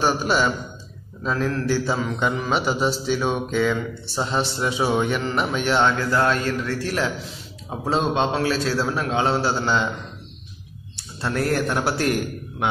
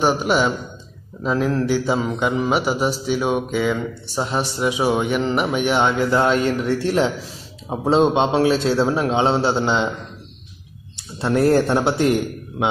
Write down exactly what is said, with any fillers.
நநிந்திதம் கர்ம ததஸ்தி லோகே சஹஸ்ரஷோ என்ன மயா விதாயின்ற ரீதியில் அவ்வளவு பாப்பங்களை செய்தவன் அங்கே ஆள வந்து அதனை தன்னையே தன்னை பற்றி